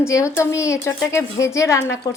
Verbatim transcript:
যেহেতু আমি এঁচোড়টাকে ভেজে রান্না করছি